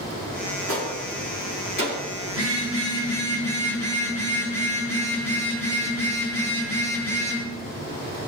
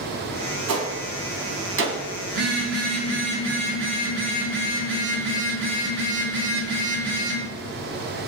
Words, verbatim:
(no speech)